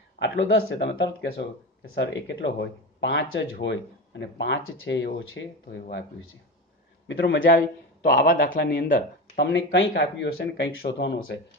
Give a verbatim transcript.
આટલો દસ છે, તમે તરત કહેશો કે સર એ કેટલો હોય, પાંચ જ હોય, અને પાંચ છે એવો છે તો એવું આપ્યું છે. મિત્રો મજા આવી? તો આવા દાખલાની અંદર તમને કંઈક આપ્યું હશે ને કંઈક શોધવાનું હશે,